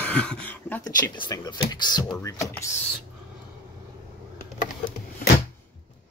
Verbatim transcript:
Not the cheapest thing to fix or replace.